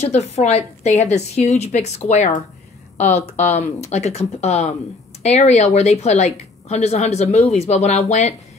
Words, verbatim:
to the front, they have this huge big square, uh, um, like a um, area where they put like hundreds and hundreds of movies. But when I went